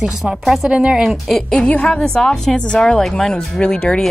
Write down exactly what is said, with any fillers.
you just want to press it in there, and if you have this off, chances are, like mine was really dirty.